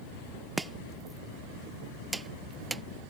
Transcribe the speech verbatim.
(no speech)